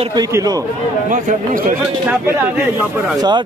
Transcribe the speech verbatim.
रुपये किलो। यहाँ पर आ गए, यहाँ पर आ गए।